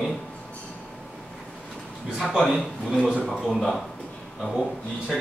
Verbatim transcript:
이 사건이 모든 것을 바꿔온다 라고 이 책에